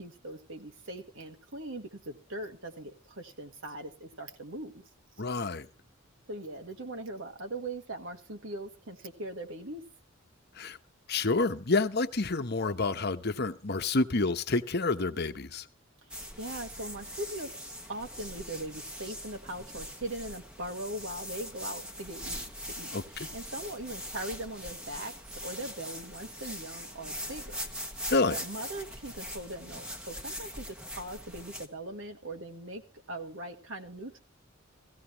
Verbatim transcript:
keeps those babies safe and clean because the dirt doesn't get pushed inside as they start to move. Right. So yeah, did you want to hear about other ways that marsupials can take care of their babies? Sure. Yeah, I'd like to hear more about how different marsupials take care of their babies. Yeah, so marsupials often leave their babies safe in the pouch or hidden in a burrow while they go out to get eat, to eat. Okay. And some will even carry them on their backs or their belly once the young are bigger. Really? The mothers can control their milk, so sometimes they just pause the baby's development or they make a right kind of nutrient